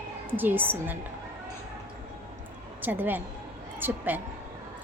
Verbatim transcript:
జీవిస్తుందంట. చదివాను, చెప్పాను.